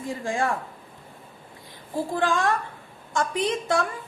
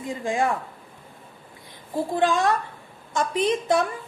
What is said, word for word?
गिर गया। कुकुरा अपि तम